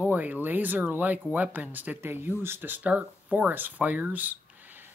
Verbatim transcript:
Boy, laser-like weapons that they use to start forest fires.